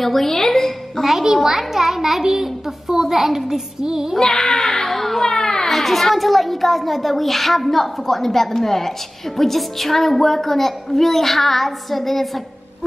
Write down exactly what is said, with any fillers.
Million? Maybe one day, maybe before the end of this year. No way! I just want to let you guys know that we have not forgotten about the merch. We're just trying to work on it really hard so then it's like